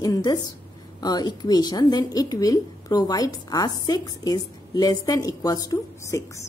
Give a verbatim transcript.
in this uh, equation, then it will provide us six is less than equals to six.